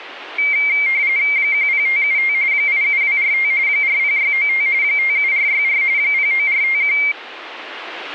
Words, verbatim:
(no speech)